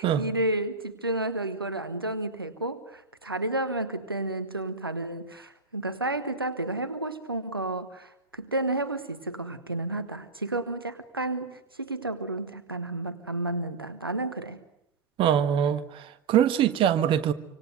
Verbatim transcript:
그 어. 일을 집중해서 이거를 안정이 되고 그 자리 잡으면 그때는 좀 다른 그러니까 사이드 잡 내가 해보고 싶은 거 그때는 해볼 수 있을 것 같기는 하다. 지금은 약간 시기적으로 약간 안, 맞, 안 맞는다. 나는 그래. 어, 그럴 수 있지, 아무래도.